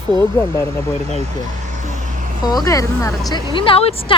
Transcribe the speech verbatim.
Fog ഉണ്ടായിരുന്ന പോരുന്ന കഴിക്കുക ഫോഗ് ആയിരുന്നു നിറച്ച്. ഇനി now it's